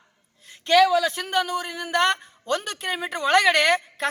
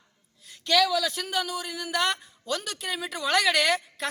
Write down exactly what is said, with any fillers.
ಕೇವಲ ಸಿಂಧನೂರಿನಿಂದ ಒಂದು ಕಿಲೋಮೀಟರ್ ಒಳಗಡೆ